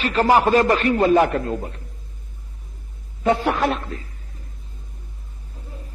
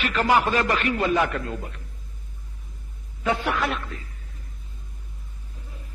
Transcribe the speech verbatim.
چې کما خدای بخیم والله کمه وبخیم. دا څه خلق دی؟